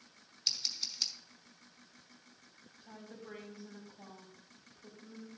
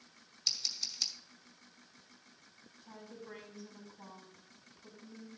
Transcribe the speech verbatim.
Tie the brains in a clone, put them in